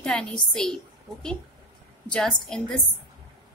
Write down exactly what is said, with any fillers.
tiny shape. Okay, just in this